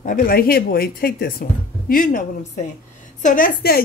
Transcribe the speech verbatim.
I'll be like, here, boy, take this one. You know what I'm saying. So that's that.